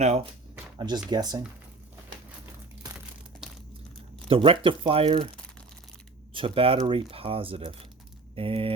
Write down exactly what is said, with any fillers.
No, I'm just guessing. The rectifier to battery positive. And